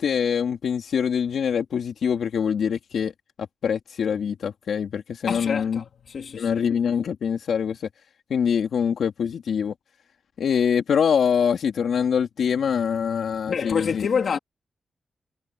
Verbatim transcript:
te un pensiero del genere è positivo perché vuol dire che apprezzi la vita, ok? Perché se Eh no non, certo, sì, sì, non sì. arrivi neanche a pensare questo. Quindi comunque è positivo. E però sì, tornando al tema, Beh, sì, sì. positivo da